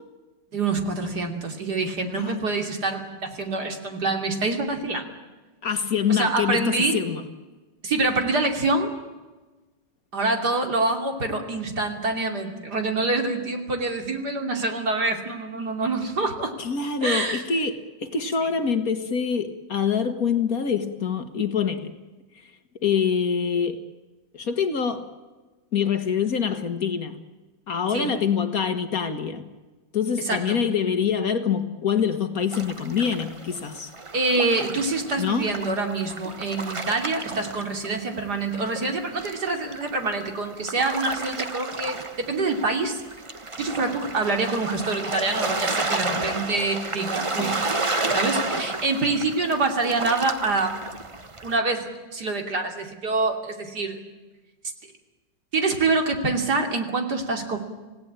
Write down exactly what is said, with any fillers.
de unos cuatrocientos. Y yo dije, no me podéis estar haciendo esto, en plan, me estáis vacilando. Haciendo, o sea, ¿qué aprendí, me estás haciendo? Sí, pero aprendí la lección. Ahora todo lo hago, pero instantáneamente. Rollo, no les doy tiempo ni a decírmelo una segunda vez. No, no, no, no, no. Claro, es que, es que yo ahora me empecé a dar cuenta de esto y ponele. Eh, yo tengo mi residencia en Argentina. Ahora sí. La tengo acá, en Italia. Entonces Exacto. También ahí debería ver como cuál de los dos países me conviene, quizás. Eh, tú si estás ¿No? viviendo ahora mismo en Italia, estás con residencia permanente, o residencia, no tiene que ser residencia permanente, con que sea una residencia, creo que depende del país. Yo si fuera tú, hablaría con un gestor italiano, ya sea que de repente diga, ¿sabes? En principio no pasaría nada a una vez si lo declaras, es decir, yo, es decir, tienes primero que pensar en cuánto estás co-